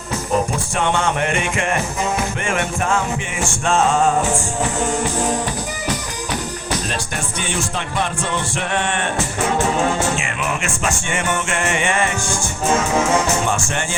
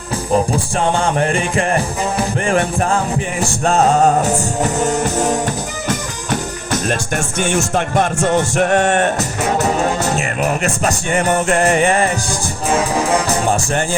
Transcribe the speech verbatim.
Opuszczam Amerykę, byłem tam pięć lat. Lecz tęsknię już tak bardzo, że nie mogę spać, nie mogę jeść. Marzenie